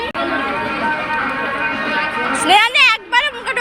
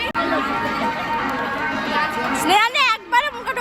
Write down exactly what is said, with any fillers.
স্নেহানে একবারে মুখে